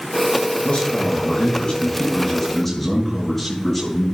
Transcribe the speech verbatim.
Thus far, our interest in keepers has been his uncovered secrets of